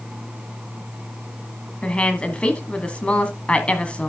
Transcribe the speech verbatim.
Her hands and feet were the smallest I ever saw.